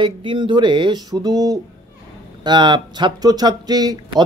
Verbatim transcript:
একদিন ধরে শুধু ছাত্রছাত্রী